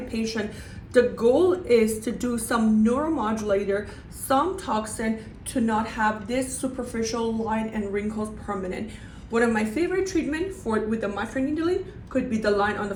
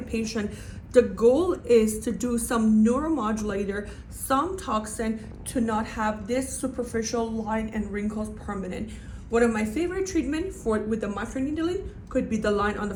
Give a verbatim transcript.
patient, the goal is to do some neuromodulator, some toxin to not have this superficial line and wrinkles permanent. One of my favorite treatment for with the microneedling could be the line on the